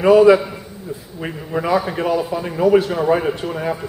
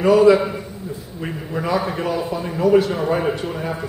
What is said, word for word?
We know that if we, we're not going to get all the funding. Nobody's going to write a two and a half to